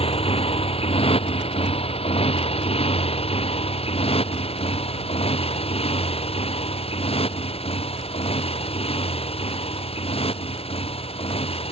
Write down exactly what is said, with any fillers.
(no speech)